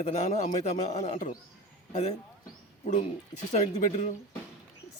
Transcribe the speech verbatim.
నాన్న అమ్మాయి తమ్మ అని అంటారు. అదే ఇప్పుడు సిస్టమ్ ఎందుకు పెట్టరు?